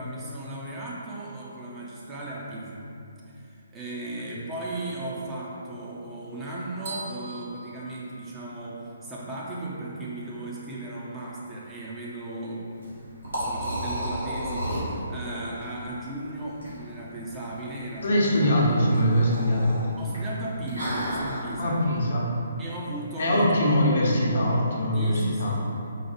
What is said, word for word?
Mi sono laureato con la magistrale a Pisa, e poi ho fatto un anno praticamente diciamo sabbatico perché mi dovevo iscrivere a un master e avendo sostenuto la tesi eh, a, a giugno non era pensabile. Era... Dove hai studiato? Dove hai studiato? Ho studiato a Pisa, a Pisa, a Pisa. E ho avuto... È ottima università, ottima università.